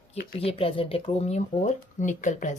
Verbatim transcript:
ये, ये प्रेजेंट है, क्रोमियम और निकल प्रेजेंट।